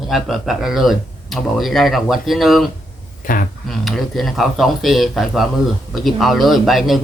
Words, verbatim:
ยายเปิดแปะเลยเขาบอกว่าจะได้รางวัลที่หนึ่งครับหรือเขียนเขาสองสี่ใส่ฝ่ามือไปหยิบเอาเลยใบหนึ่ง